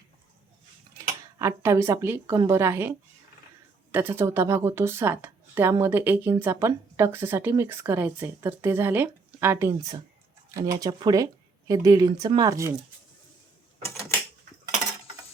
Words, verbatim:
अठ्ठावीस आपली कंबर आहे, त्याचा चौथा भाग होतो सात, त्यामध्ये एक इंच आपण टक्ससाठी मिक्स करायचं आहे, तर ते झाले आठ इंच आणि याच्या पुढे हे दीड इंच मार्जिन.